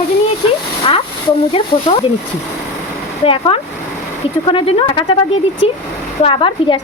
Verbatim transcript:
ভেজে নিয়েছি আর তরমুজের খোসা ভেজে নিচ্ছি। তো এখন কিছুক্ষণের জন্য ঢাকা চাপা দিয়ে দিচ্ছি। তো আবার ফিরে আসছি।